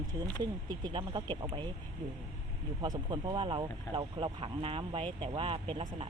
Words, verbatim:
ชื้นซึ่งจริงๆแล้วมันก็เก็บเอาไว้อยู่อยู่พอสมควรเพราะว่าเราเราเราขังน้ำไว้แต่ว่าเป็นลักษณะ